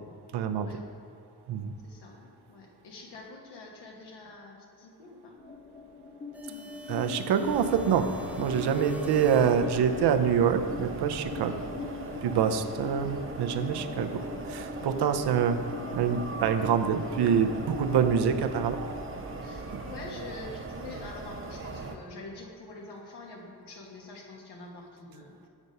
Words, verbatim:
Vraiment bien. Mmh. C'est ça, ouais. Et Chicago, tu as, tu as déjà visité ou pas? Euh, Chicago, en fait, non. Moi, j'ai jamais été. euh, j'ai été à New York, mais pas Chicago. Puis Boston, mais jamais Chicago. Pourtant, c'est un- un- ben, une grande ville, puis beaucoup de bonne musique, apparemment. Ouais, je, je trouvais. Alors, je pense que j'allais dire pour les enfants, il y a beaucoup de choses, mais ça, je pense qu'il y en a partout.